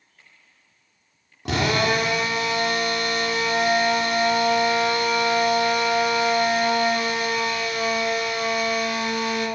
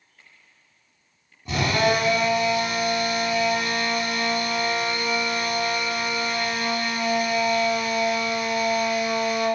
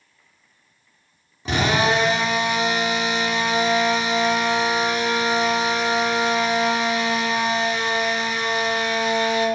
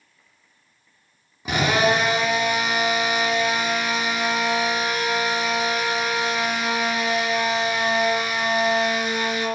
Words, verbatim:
(no speech)